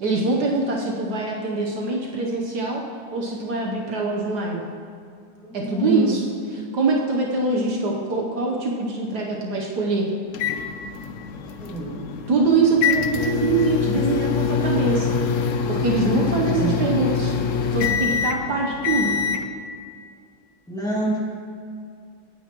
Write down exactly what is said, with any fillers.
Eles vão perguntar se tu vai atender somente presencial ou se tu vai abrir para loja online. É tudo isso. Como é que tu vai ter logística? Qual, qual o tipo de entrega tu vai escolher? Tudo isso tu vai ter que desenhar na tua cabeça. Porque eles vão fazer essas perguntas. Então tu tem que estar a par de tudo. Não.